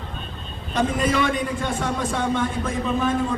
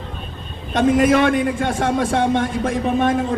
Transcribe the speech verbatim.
Kami ngayon ay nagsasama-sama, iba-iba man ang